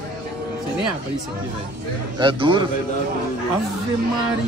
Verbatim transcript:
Você nem abre isso aqui, velho. É duro? Ave Maria.